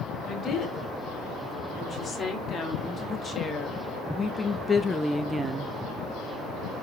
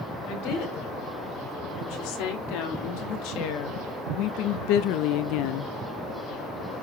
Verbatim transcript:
I did. And she sank down into the chair, weeping bitterly again.